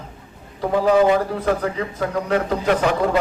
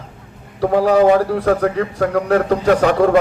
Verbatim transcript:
तुम्हाला वाढदिवसाचं गिफ्ट संगमनेर तुमच्या साखर